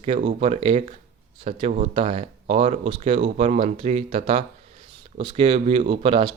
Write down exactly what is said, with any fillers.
के ऊपर एक सचिव होता है और उसके ऊपर मंत्री तथा उसके भी ऊपर राष्ट्र